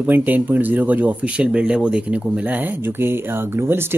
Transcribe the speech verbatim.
point ten point zero का जो official build है वो देखने को मिला है, जो कि ग्लोबल